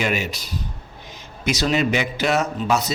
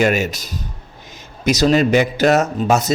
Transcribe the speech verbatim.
পিছনের ব্যাগটা বাসে